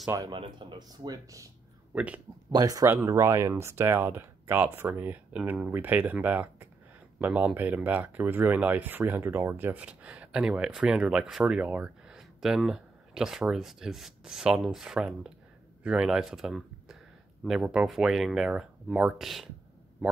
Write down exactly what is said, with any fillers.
Inside my Nintendo Switch, which my friend Ryan's dad got for me, and then we paid him back. My mom paid him back. It was really nice, three hundred dollar gift. Anyway, three hundred like thirty dollars. Then, just for his, his son's friend. It was really nice of him. And they were both waiting there. March